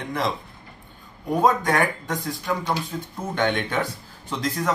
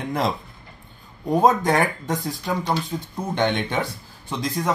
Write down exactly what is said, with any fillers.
nerve. Over that, the system comes with two dilators. So this is a